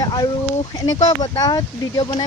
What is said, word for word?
আৰু এনেকুৱা বতাহত ভিডিঅ' বনাই